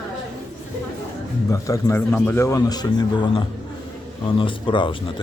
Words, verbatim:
Так намальовано, що ніби воно, воно справжнє.